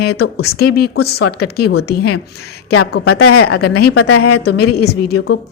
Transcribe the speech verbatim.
हैं तो उसके भी कुछ शॉर्टकट की होती हैं। क्या आपको पता है? अगर नहीं पता है तो मेरी इस वीडियो को